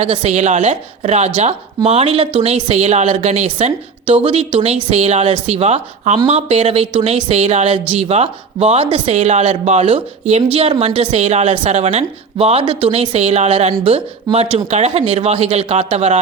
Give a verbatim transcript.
செயலாளர் ராஜா, மாநில துணை செயலாளர் கணேசன், தொகுதி துணை செயலாளர் சிவா, அம்மா பேரவை துணை செயலாளர் ஜீவா, வார்டு செயலாளர் பாலு, எம்ஜிஆர் மன்ற செயலாளர் சரவணன், வார்டு துணை செயலாளர் அன்பு மற்றும் கழக நிர்வாகிகள் காத்தவராய்